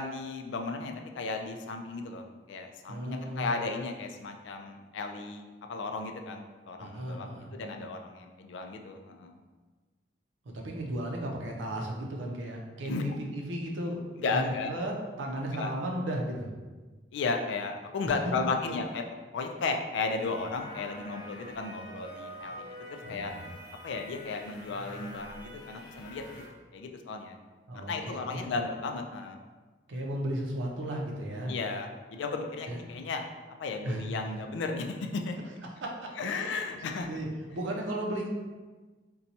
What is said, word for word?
Di bangunannya tapi kayak di samping gitu loh, kayak sampingnya kan kayak ada Mmm. ininya, kayak semacam alley, apa, lorong gitu kan, lorong gelap gitu Heeh. dan ada orang yang kayak jualan gitu, heeh. Oh, tapi ngejualannya nggak pakai etalase gitu kan, kayak kayak di TV-TV gitu, Enggak enggak, deket, tangannya enggak. salaman, udah gitu? Iya, kayak aku nggak terlalu perhatiin ya, kayak pokoknya kayak kayak ada dua orang kayak lagi ngobrol gitu kan, ngobrol di alley gitu, terus kayak, apa ya, dia kayak ngejualin barang gitu kan, aku iseng liat gitu, kayak gitu soalnya. Karena itu Oke. lorongnya dalam banget, heeh. Kayak mau beli sesuatu lah gitu ya? Iya, jadi aku mikirnya, Oke. "Ini kayaknya, apa ya, beli yang nggak bener nih." Iya, bukannya kalau beli